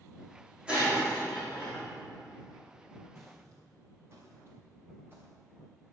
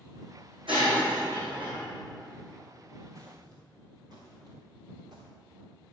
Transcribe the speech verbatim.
(no speech)